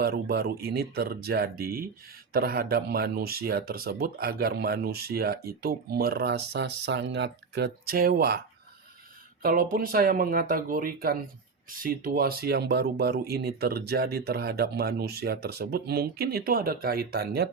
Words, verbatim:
baru-baru ini terjadi terhadap manusia tersebut agar manusia itu merasa sangat kecewa. Kalaupun saya mengategorikan situasi yang baru-baru ini terjadi terhadap manusia tersebut, mungkin itu ada kaitannya